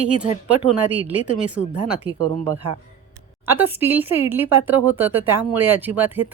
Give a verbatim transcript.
ही झटपट होणारी इडली तुम्ही सुद्धा नक्की करून बघा। आता स्टीलचं इडली पात्र होतं तर त्यामुळे अजिबात हे